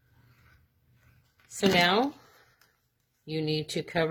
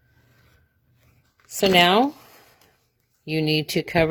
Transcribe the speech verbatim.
So now you need to cover